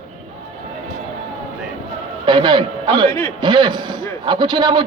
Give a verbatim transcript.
Amen. Amen. Yes. Yes. Hakuna